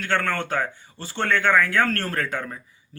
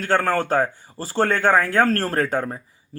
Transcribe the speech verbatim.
करना होता है, उसको लेकर आएंगे हम न्यूमरेटर में।